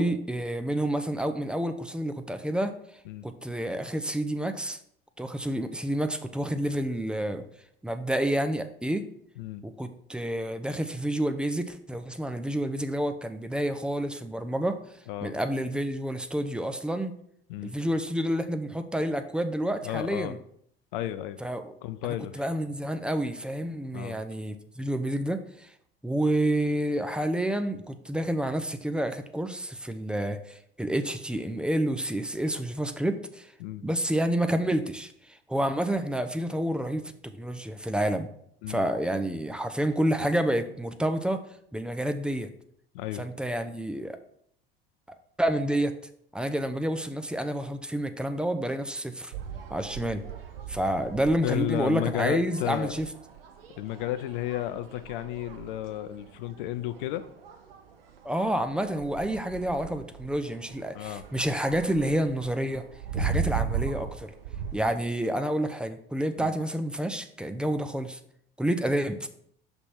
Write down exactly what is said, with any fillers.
آه، منهم مثلا أو من اول الكورسات اللي كنت اخدها مم. كنت اخد ثري دي ماكس. كنت واخد ثري دي ماكس، كنت واخد ليفل آه، مبدئي يعني ايه. مم. وكنت آه، داخل في فيجوال بيزك. لو تسمع عن الفيجوال بيزك دوت، كان بدايه خالص في البرمجه اه من قبل طبعا. الفيجوال ستوديو اصلا. مم. الفيجوال ستوديو ده اللي احنا بنحط عليه الاكواد دلوقتي اه حاليا. اه ايوه ايوه. فانا كنت كومبايلر. بقى من زمان قوي فاهم اه. يعني فيجوال بيزك ده. وحاليا كنت داخل مع نفسي كده اخد كورس في ال ال إتش تي إم إل وال سي إس إس وجافا سكريبت. مم. بس يعني ما كملتش. هو عامة احنا في تطور رهيب في التكنولوجيا في العالم. مم. فيعني حرفيا كل حاجة بقت مرتبطة بالمجالات ديت. ايوه. فانت يعني بقى من ديت، انا كده لما باجي ابص لنفسي انا وصلت فيه من الكلام دوت بلاقي نفسي صفر على الشمال. فده اللي مخليني بقول لك انا المجالات عايز اعمل شيفت. المجالات اللي هي قصدك يعني ال- الفرونت اند وكده. اه عامة هو أي حاجة ليها علاقة بالتكنولوجيا، مش ال- اه. مش الحاجات اللي هي النظرية، الحاجات العملية أكتر. يعني أنا أقول لك حاجة، الكلية بتاعتي مثلا ما فيهاش الجو ده خالص. كلية آداب